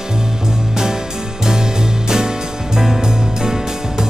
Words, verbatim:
(no speech)